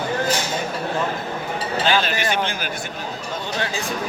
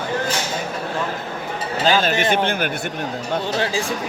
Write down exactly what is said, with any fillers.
discipline discipline